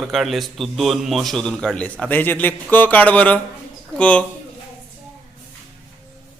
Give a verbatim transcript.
काढलेस तू दोन म शोधून काढलेस. आता ह्याच्यातले क काढ बरं. क